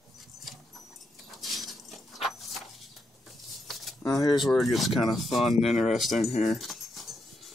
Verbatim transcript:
Now here's where it gets kind of fun and interesting here.